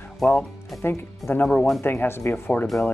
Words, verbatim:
Well, I think the number one thing has to be affordability.